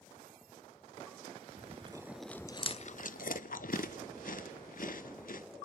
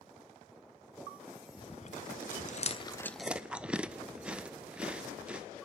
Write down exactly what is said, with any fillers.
(no speech)